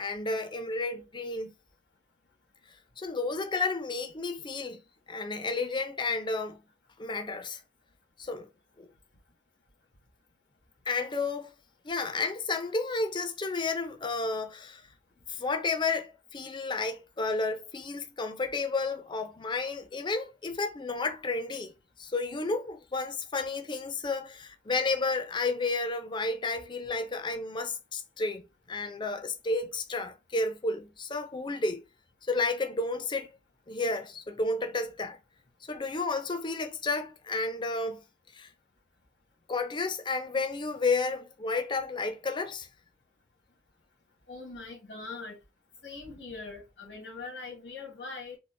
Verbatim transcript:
and uh, emerald green. So those are color make me feel and elegant and um, matters. So and uh, yeah, and someday I just wear uh, whatever feel like color feels comfortable of mine, even if it's not trendy. So you know, once funny things, uh, whenever I wear a white I feel like I must stay and uh, stay extra careful so whole day. So like uh, don't sit here, so don't touch that. So do you also feel extra and uh, courteous and when you wear white or light colors? Oh my god, same here. Uh, Whenever I wear white,